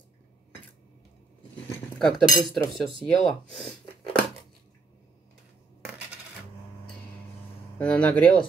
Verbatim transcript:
Как-то быстро все съела. Она нагрелась.